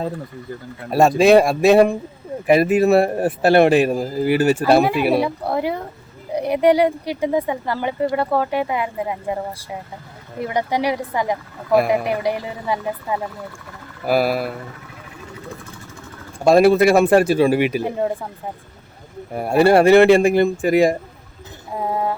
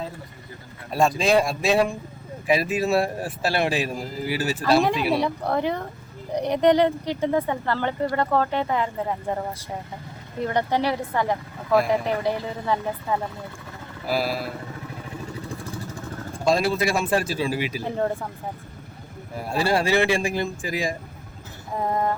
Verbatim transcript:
അല്ല അദ്ദേഹം അദ്ദേഹം കരുതിയിരുന്ന സ്ഥലം എവിടെയായിരുന്നു വീട് വെച്ച് താമസിക്കണം? ഒരു ഏതെങ്കിലും കിട്ടുന്ന സ്ഥലത്ത്. നമ്മളിപ്പോൾ ഇവിടെ കോട്ടയത്തായിരുന്നു ഒരു അഞ്ചാറ് വർഷമായിട്ട്. ഇവിടെ തന്നെ ഒരു സ്ഥലം കോട്ടയത്ത് എവിടെയെങ്കിലും ഒരു നല്ല സ്ഥലം മേടിക്കണം. അപ്പൊ അതിനെ കുറിച്ചൊക്കെ സംസാരിച്ചിട്ടുണ്ട് വീട്ടിൽ? എന്നോട് സംസാരിച്ചിട്ടുണ്ട്. അതിന് അതിനുവേണ്ടി എന്തെങ്കിലും ചെറിയ